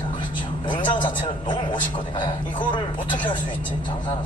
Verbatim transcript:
그렇죠. 문장 자체는 너무 멋있거든요. 네. 이거를 어떻게 할 수 있지? 장사는